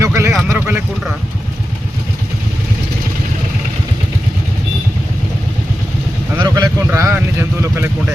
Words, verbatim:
ఒకలే అందరూ ఒక లెక్క ఉంటారా? అందరూ ఒక లెక్క ఉంటారా? అన్ని జంతువులు ఒక లెక్క ఉంటాయి.